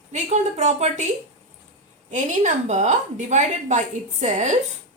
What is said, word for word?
Recall the property. Any number divided by itself